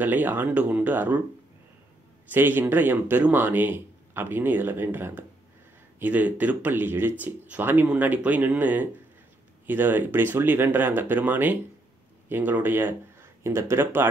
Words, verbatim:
ஆண்டு கொண்டு அருள் செய்கின்ற எம் பெருமானே அப்படின்னு இதில் வேண்டுறாங்க. இது திருப்பள்ளி எழுச்சி. சுவாமி முன்னாடி போய் நின்று இதை இப்படி சொல்லி வேண்டுறாங்க, பெருமானே எங்களுடைய இந்த பிறப்பு